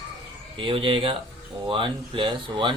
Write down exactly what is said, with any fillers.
तो ये हो जाएगा वन प्लस वन